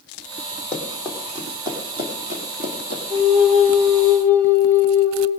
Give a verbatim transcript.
(no speech)